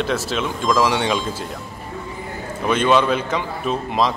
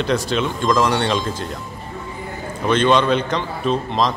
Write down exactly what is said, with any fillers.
ടെസ്റ്റുകളും ഇവിടെ വന്ന് നിങ്ങൾക്ക് ചെയ്യാം. അപ്പോൾ you are welcome two mark